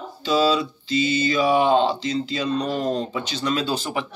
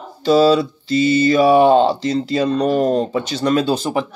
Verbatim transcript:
तर ती तीन तीन नौ पच्चीस नब्बे दो सौ पच्चीस